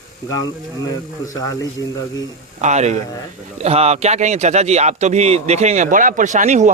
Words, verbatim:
गांव में खुशहाली जिंदगी आ रही है। हाँ, क्या कहेंगे चाचा जी, आप तो भी देखेंगे बड़ा परेशानी हुआ